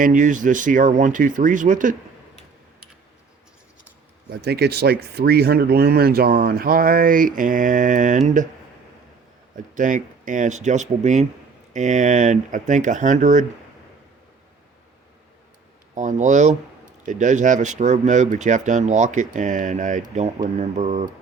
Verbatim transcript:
and use the C R one twenty-threes with it. I think it's like three hundred lumens on high, and I think, and it's adjustable beam, and I think one hundred on low. It does have a strobe mode, but you have to unlock it, and I don't remember